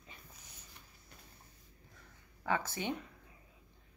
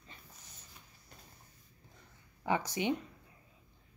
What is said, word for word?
Oxy.